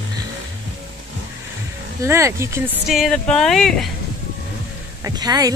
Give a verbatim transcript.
Look, you can steer the boat. Okay.